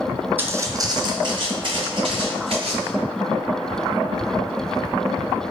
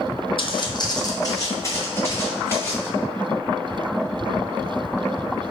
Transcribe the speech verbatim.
(no speech)